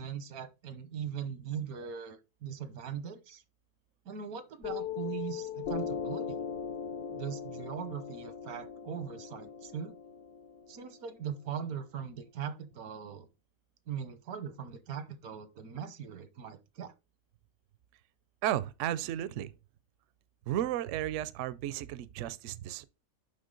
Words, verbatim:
ends at an even bigger disadvantage? And what about police accountability? Does geography affect oversight too? Seems like the farther from the capital, I mean, farther from the capital, the messier it might get. Oh, absolutely. Rural areas are basically justice dis-